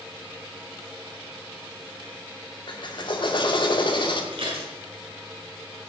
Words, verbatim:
(no speech)